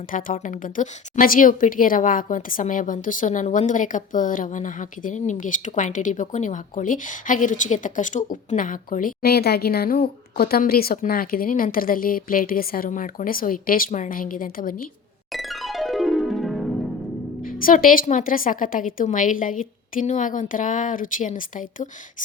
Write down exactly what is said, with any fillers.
ಅಂತ ಥಾಟ್ ನನಗೆ ಬಂತು. ಮಜ್ಜಿಗೆ ಉಪ್ಪಿಟ್ಟಿಗೆ ರವೆ ಹಾಕುವಂಥ ಸಮಯ ಬಂತು. ಸೊ ನಾನು ಒಂದೂವರೆ ಕಪ್ ರವೆನ ಹಾಕಿದ್ದೀನಿ. ನಿಮಗೆ ಎಷ್ಟು ಕ್ವಾಂಟಿಟಿ ಬೇಕೋ ನೀವು ಹಾಕ್ಕೊಳ್ಳಿ. ಹಾಗೆ ರುಚಿಗೆ ತಕ್ಕಷ್ಟು ಉಪ್ಪನ್ನ ಹಾಕ್ಕೊಳ್ಳಿ. ಕೊನೆಯದಾಗಿ ನಾನು ಕೊತ್ತಂಬರಿ ಸೊಪ್ಪನ್ನ ಹಾಕಿದ್ದೀನಿ. ನಂತರದಲ್ಲಿ ಪ್ಲೇಟ್ಗೆ ಸರ್ವ್ ಮಾಡಿಕೊಂಡೆ. ಸೊ ಈಗ ಟೇಸ್ಟ್ ಮಾಡೋಣ ಹೆಂಗಿದೆ ಅಂತ ಬನ್ನಿ. ಸೊ ಟೇಸ್ಟ್ ಮಾತ್ರ ಸಖತ್ತಾಗಿತ್ತು. ಮೈಲ್ಡಾಗಿ ತಿನ್ನುವಾಗ ಒಂಥರ ರುಚಿ ಅನ್ನಿಸ್ತಾ ಇತ್ತು.